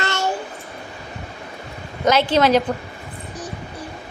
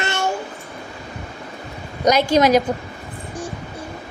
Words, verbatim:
Like ఇవ్వని చెప్పు.